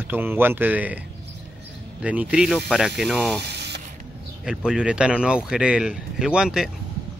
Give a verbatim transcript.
Esto es un guante de, de nitrilo para que no el poliuretano no agujeree el, el guante.